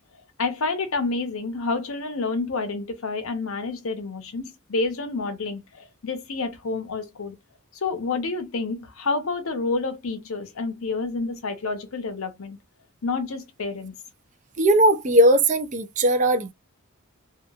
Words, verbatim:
I find it amazing how children learn to identify and manage their emotions based on modeling they see at home or school. So, what do you think? How about the role of teachers and peers in the psychological development, not just parents? You know, peers and teacher are